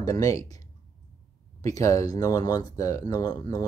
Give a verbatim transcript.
to make, because no one wants the no one no one